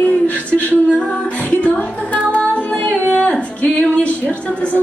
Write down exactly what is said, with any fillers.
Тишина и только холодные ветки мне чертят из